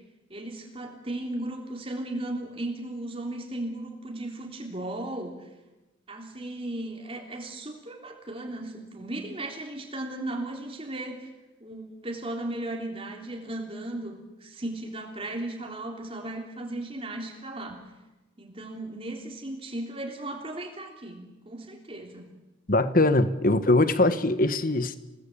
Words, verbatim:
Eles fa- têm grupo, se eu não me engano, entre os homens tem grupo de futebol. Assim, é, é super bacana. Vira e mexe, a gente está andando na rua, a gente vê o pessoal da melhor idade andando sentido à praia, a gente fala, ó, o pessoal vai fazer ginástica lá. Então, nesse sentido, eles vão aproveitar aqui, com certeza. Bacana. Eu, eu vou te falar que esses